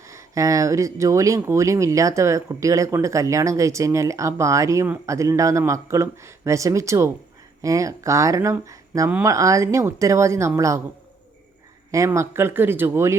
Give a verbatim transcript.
ഒരു ജോലിയും കൂലിയും ഇല്ലാത്ത കുട്ടികളെ കൊണ്ട് കല്യാണം കഴിച്ച് കഴിഞ്ഞാൽ ആ ഭാര്യയും അതിലുണ്ടാകുന്ന മക്കളും വിഷമിച്ചു പോകും. കാരണം നമ്മൾ അതിൻ്റെ ഉത്തരവാദി നമ്മളാകും. മക്കൾക്കൊരു ജോലി